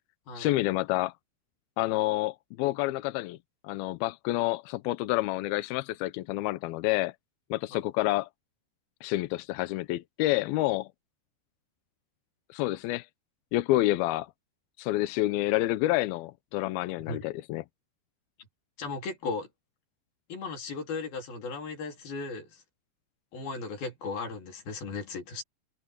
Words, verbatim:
趣味でまた、あの、ボーカルの方に、あの、バックのサポートドラマをお願いしますって最近頼まれたので、またそこから趣味として始めていって、もう、そうですね。欲を言えば、それで収入得られるぐらいのドラマーにはなりうん。たいですね。じゃあもう結構、今の仕事よりかそのドラマに対する思いのが結構あるんですね、その熱意として。